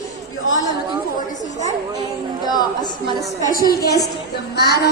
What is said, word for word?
We all are looking forward to seeing that. And uh, as my special guest, the man